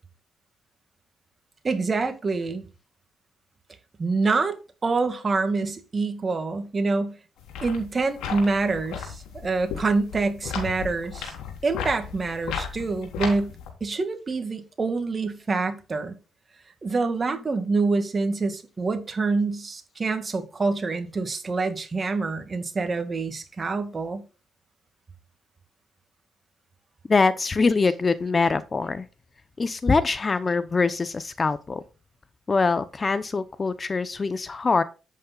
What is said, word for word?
Exactly. Not all harm is equal. You know, intent matters, uh, context matters, impact matters too, but it shouldn't be the only factor. The lack of nuisance is what turns cancel culture into sledgehammer instead of a scalpel. That's really a good metaphor. A sledgehammer versus a scalpel. Well, cancel culture swings hard